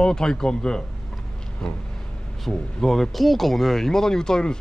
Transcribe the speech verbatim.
体感で、うん、そうだからね効果もねいまだに歌えるんですよ。